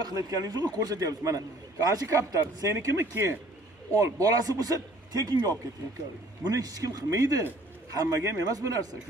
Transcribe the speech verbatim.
qilayotganingiz yo'q, ko'rsatyapmiz. Mana qancha kaptar, senikimi keyin. Ol, bolasi bo'lsa tekinga olib keting. Buni hech kim qilmaydi. Hammaga ham emas bu narsa.